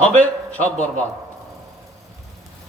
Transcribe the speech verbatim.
হবে সব বরবাদ।